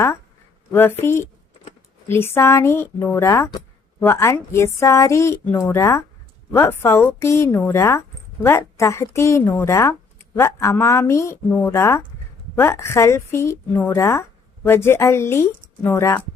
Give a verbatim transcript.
வஃபி லிசானி நூரா வ அன் யசாரி நூரா வ ஃபௌகி நூரா வ தஹ்தி நூரா வ அமாமி நூரா வ ஹல்ஃபி நூரா வஜ்அல்லி நூரா.